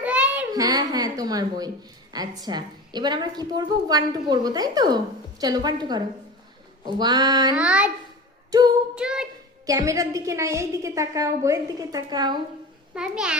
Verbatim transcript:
হ্যাঁ হ্যাঁ তোমার বই। আচ্ছা এবার আমরা কি পড়বো? ওয়ান টু পড়বো, তাই তো? চলো ওয়ান টু করো। One two. ক্যামেরার দিকে না, এই দিকে তাকাও, বইয়ের দিকে তাকাও।